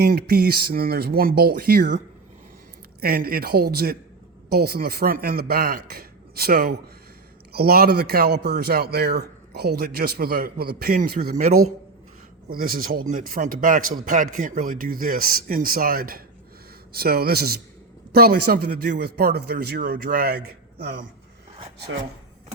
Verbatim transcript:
piece, and then there's one bolt here, and it holds it both in the front and the back. So a lot of the calipers out there hold it just with a with a pin through the middle. Well, this is holding it front to back, so the pad can't really do this inside. So this is probably something to do with part of their zero drag. Um, so